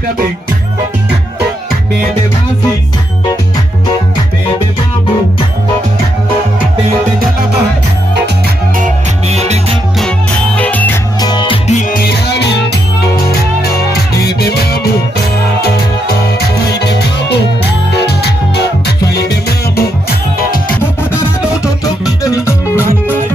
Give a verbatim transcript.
Baby, baby, Bazi, baby, Babu, baby, Dalaba, baby, Kaka, baby, Ali, baby, Babu, baby, Babu, baby, Babu.